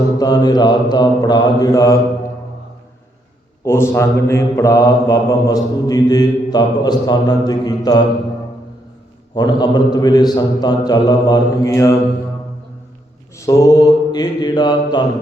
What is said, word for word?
ਸੰਗਤਾਂ ਨੇ ਰਾਤ ਦਾ ਪੜਾਅ ਜਿਹੜਾ ਉਹ ਸੰਗ ਨੇ ਪੜਾਅ ਬਾਬਾ ਮਸਤੂ ਜੀ ਦੇ ਤਪ ਅਸਥਾਨਾਂ 'ਤੇ ਕੀਤਾ। ਹੁਣ ਅੰਮ੍ਰਿਤ ਵੇਲੇ ਸੰਗਤਾਂ ਚਾਲਾ ਮਾਰਨਗੀਆਂ। ਸੋ ਇਹ ਜਿਹੜਾ ਧੰਨ